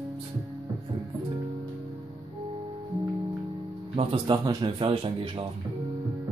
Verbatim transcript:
fünfzehn. Ich mach das Dach noch schnell fertig, dann geh ich schlafen.